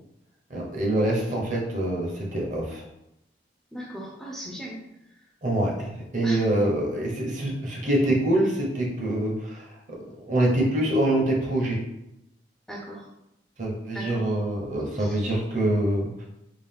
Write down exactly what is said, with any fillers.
Alors et le reste, en fait, heu, c'était off. D'accord. Ah, c'est bien. Ouais et heu et c'est ce ce qui était cool, c'était que, heu, on était plus orientés projet. D'accord, Ça veut dire, d'accord. heu, ça veut dire que